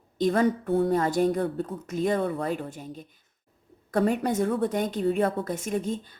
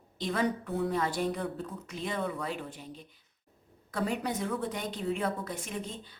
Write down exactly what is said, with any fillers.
Even tone में आ जाएंगे और बिल्कुल क्लियर और वाइड हो जाएंगे। कमेंट में ज़रूर बताएं कि वीडियो आपको कैसी लगी।